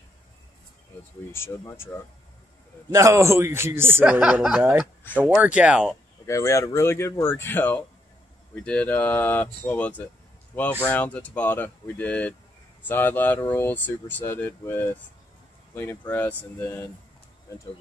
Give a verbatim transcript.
As we showed my truck. No, you silly little guy. The workout. Okay, we had a really good workout. We did, uh, what was it? twelve rounds at Tabata. We did side laterals, supersetted with clean and press, and then bent over.